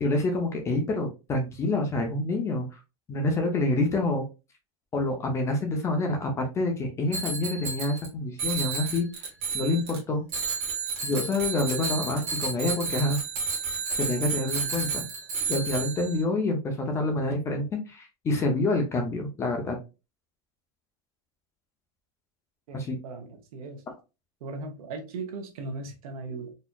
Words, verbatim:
yo le decía como que, hey, pero tranquila, o sea, es un niño, no es necesario que le grites o, o lo amenacen de esa manera. Aparte de que ella sabía que tenía esa condición y aún así no le importó. Yo sabía que hablé con la mamá y con ella porque ajá, tenía que tenerlo en cuenta. Y al final entendió y empezó a tratarlo de manera diferente y se vio el cambio, la verdad. Sí, Así. para mí así es. Por ejemplo, hay chicos que no necesitan ayuda.